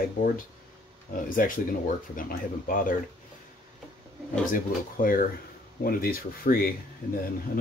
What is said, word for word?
sideboard uh, is actually going to work for them. I haven't bothered. I was able to acquire one of these for free, and then another